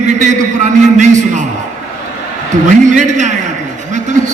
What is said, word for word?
बेटे तो पुरानी नहीं सुनाओ तो वहीं लेट जाएगा। तो मैं तुम्हें